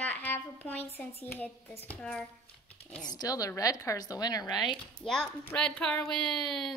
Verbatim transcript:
Got half a point since he hit this car. And still, the red car's the winner, right? Yep. Red car wins.